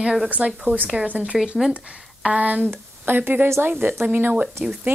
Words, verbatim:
Hair looks like post-keratin treatment, and I hope you guys liked it. Let me know what you think.